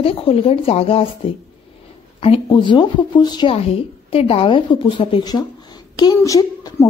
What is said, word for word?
मध्ये खोलगट जागा असते आणि उजवं फुफ्फुस जे आहे ते डाव्या फुफ्फुसापेक्षा किंचित